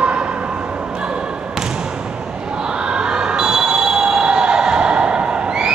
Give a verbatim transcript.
(no speech)